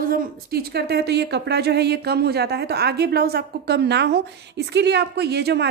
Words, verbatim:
हम स्टिच करते हैं तो ये कपड़ा जो है ये कम हो जाता है। तो आगे ब्लाउज आपको कम ना हो इसके लिए आपको ये जो